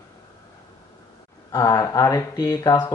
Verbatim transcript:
আর আরেকটি কাজ